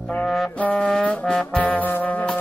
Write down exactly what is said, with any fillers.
(no speech)